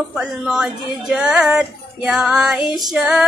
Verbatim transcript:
المعجزات يا عائشة